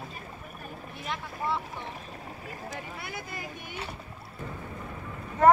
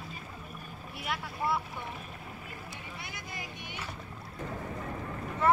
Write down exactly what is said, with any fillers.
Mira, Cacosto. Περιμένετε εκεί.